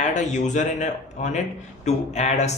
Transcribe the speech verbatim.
add a user in a, on it to add a